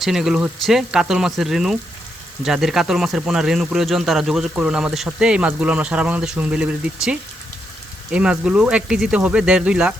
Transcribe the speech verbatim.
এগুলো হচ্ছে কাতল মাছের রেণু। যাদের কাতল মাছের পোনার রেণু প্রয়োজন তারা যোগাযোগ করুন আমাদের সাথে। এই মাছগুলো আমরা সারা বাংলাদেশ হোম ডেলিভারি দিচ্ছি। এই মাছগুলো এক কেজিতে হবে দেড় দুই লাখ।